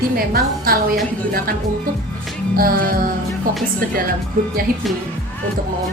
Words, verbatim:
Jadi memang kalau yang digunakan untuk uh, fokus ke dalam grupnya HIPMI untuk